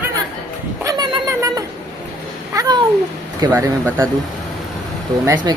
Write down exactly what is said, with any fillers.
के बारे में बता दूं तो मैं इसमें